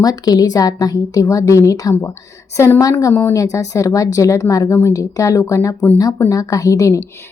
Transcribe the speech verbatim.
मत केली जात नाही तेव्हा देणे थांबवा. सन्मान गमावण्याचा सर्वात जलद मार्ग म्हणजे त्या लोकांना पुन्हा पुन्हा काही देणे